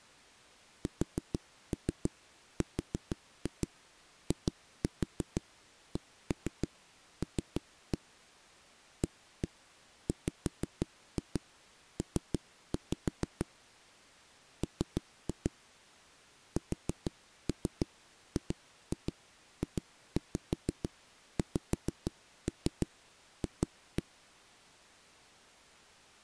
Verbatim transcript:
(no speech)